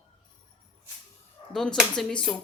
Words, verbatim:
दोन चमचे मी सोप